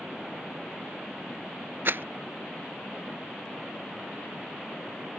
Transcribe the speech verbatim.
(no speech)